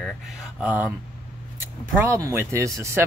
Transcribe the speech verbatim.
Um, problem with this is